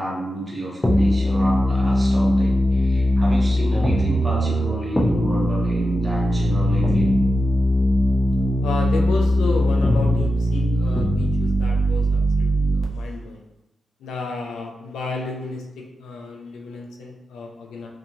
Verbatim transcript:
Beauty of nature are astounding. Have you seen anything particularly remarkable in that channel lately? Uh, there was uh, one about deep sea uh, creatures that was absolutely uh, mind blowing. The bioluminescent uh, luminescent uh, organa